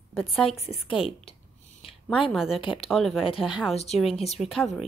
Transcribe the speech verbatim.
but Sykes escaped. My mother kept Oliver at her house during his recovery.